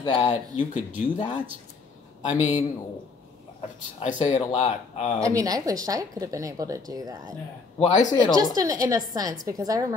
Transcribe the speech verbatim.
that you could do that, I mean, I say it a lot. Um, I mean, I wish I could have been able to do that. Yeah. Well, I say it, it a just in, in a sense, because I remember